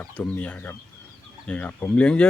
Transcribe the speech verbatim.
ตัวเมียครับนี่ครับผมเลี้ยงเยอะ